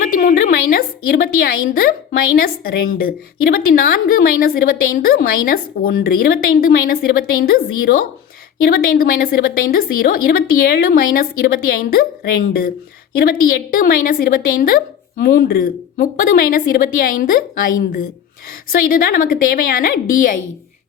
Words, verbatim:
இருபத்தி மூன்று மைனஸ் இருபத்தி ஐந்து மைனஸ் ரெண்டு, இருபத்தி நான்கு மைனஸ் இருபத்தைந்து மைனஸ் ஒன்று, இருபத்தைந்து மைனஸ் இருபத்தைந்து ஜீரோ, இருபத்தைந்து மைனஸ் இருபத்தைந்து ஜீரோ, இருபத்தி ஏழு மைனஸ் இருபத்தி ஐந்து ரெண்டு, இருபத்தி எட்டு மைனஸ் இருபத்தைந்து மூன்று, முப்பது மைனஸ் இருபத்தி ஐந்து ஐந்து. ஸோ இதுதான் நமக்கு தேவையான டிஐ.